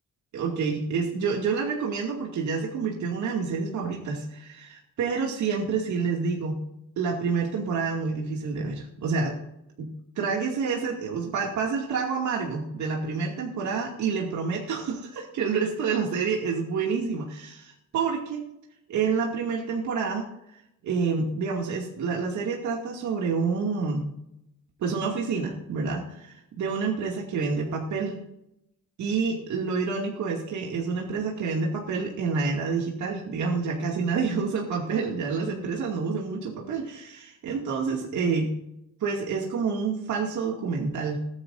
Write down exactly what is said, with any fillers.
Ok, es, yo, yo la recomiendo porque ya se convirtió en una de mis series favoritas, pero siempre sí les digo, la primera temporada es muy difícil de ver. O sea, tráguese ese, os pa- pase el trago amargo de la primera temporada y le prometo que el resto de la serie es buenísima. Porque en la primera temporada, eh, digamos, es, la, la serie trata sobre un, pues una oficina, ¿verdad? De una empresa que vende papel. Y lo irónico es que es una empresa que vende papel en la era digital. Digamos, ya casi nadie usa papel, ya las empresas no usan mucho papel. Entonces, eh, pues es como un falso documental.